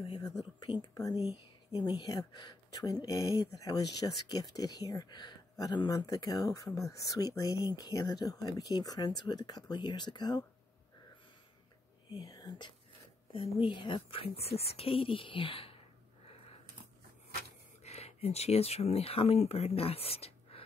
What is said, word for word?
We have a little pink bunny, and we have Twin A that I was just gifted here about a month ago from a sweet lady in Canada who I became friends with a couple of years ago. And then we have Princess Katie here. And she is from the Hummingbird Nest